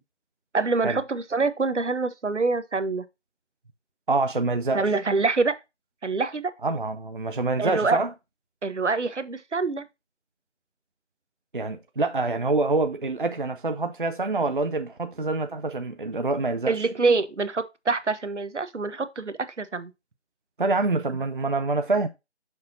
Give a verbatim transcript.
قبل ما حلو. نحطه في الصينية نكون دهنا الصينية سمنة. اه عشان ما يلزقش. سمنة فلاحي بقى، فلاحي بقى. اه ما عشان ما يلزقش صح؟ الرقاق يحب السمنة. يعني لا يعني هو هو الاكله نفسها بنحط فيها سمنه ولا انت بنحط سمنه تحت عشان الرقاق ما يلزقش؟ الاثنين بنحط تحت عشان ما يلزقش وبنحط في الاكله سمنه. طب يا عم طب ما انا ما انا فاهم.